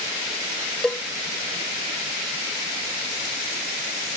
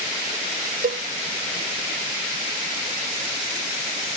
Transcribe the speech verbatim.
(no speech)